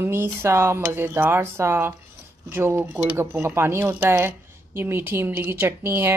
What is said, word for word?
Yummy सा मज़ेदार सा जो गोलगप्पों का पानी होता है। ये मीठी इमली की चटनी है।